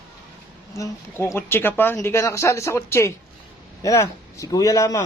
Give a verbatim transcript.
No, kukutsi ka pa, hindi ka nakasali sa kutsi. Yan na, si kuya lamang.